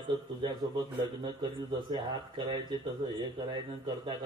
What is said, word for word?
तुझ्यासोबत लग्न करील, जसे हात करायचे तसं हे करायचं करता